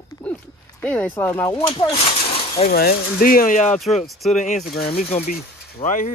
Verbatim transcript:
Then they slow now one person. Hey man, D on y'all trucks to the Instagram. It's gonna be right here.